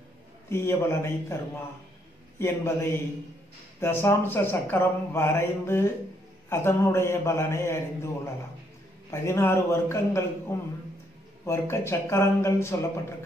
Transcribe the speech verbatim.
தீய பலனை தருமா என்பதை தசாம்ச சக்கரம் வரைந்து அதனுடைய பலனை அறிந்து கொள்ளலாம். பதினாறு வர்க்கங்களுக்கும் வர்க்க சக்கரங்கள் சொல்லப்பட்டிருக்கு.